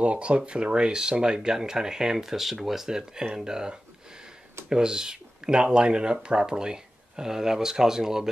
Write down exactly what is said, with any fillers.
A little clip for the race. Somebody had gotten kind of ham-fisted with it, and uh, it was not lining up properly. Uh, that was causing a little bit